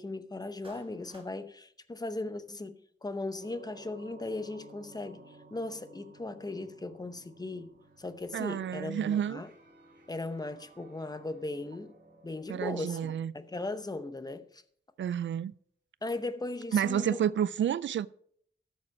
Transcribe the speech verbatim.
que me encorajou, ah, amiga, só vai, tipo, fazendo assim, com a mãozinha, o cachorrinho, daí a gente consegue. Nossa, e tu acredita que eu consegui? Só que assim, Ah, era um aham. mar, era um mar, tipo, com água bem, bem de boa, Paradinha, assim, né? aquelas ondas, né? Aham. Aí depois disso, Mas você foi pro fundo? Chegou...